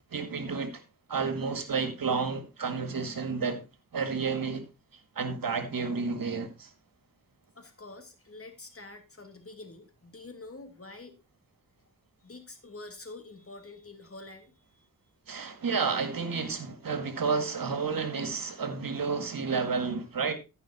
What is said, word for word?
deep into it, almost like long conversation that really unpack every layers. Of course, let's start from the beginning. Do you know why digs were so important in Holland? Yeah, I think it's uh, because Holland is uh, below sea level, right?